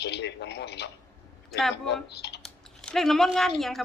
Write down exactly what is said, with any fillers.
เป็นเลขน้ำมนต์เนาะครับเลขน้ำมนต์งานอีหยังครับ